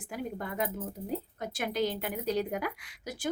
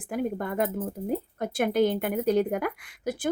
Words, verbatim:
ఇస్తాను, మీకు బాగా అర్థమవుతుంది. ఖర్చు అంటే ఏంటనేది తెలియదు కదా. సో